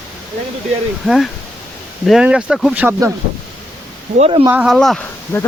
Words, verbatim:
হ্যাঁ ডেয়ারিং রাস্তা, খুব সাবধান। ওরে মা আল্লাহ।